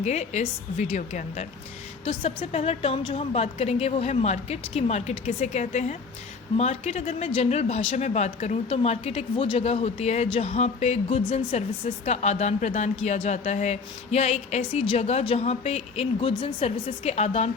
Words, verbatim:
इस वीडियो के अंदर। तो सबसे पहला टर्म जो हम बात करेंगे वो है मार्केट, कि मार्केट किसे कहते हैं। मार्केट अगर मैं जनरल भाषा में बात करूं तो मार्केट एक वो जगह होती है जहां पे गुड्स एंड सर्विसेज का आदान प्रदान किया जाता है, या एक ऐसी जगह जहां पे इन गुड्स एंड सर्विसेज के आदान